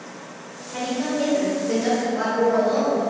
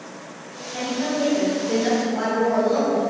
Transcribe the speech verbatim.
And you know, David, with the fiber alone,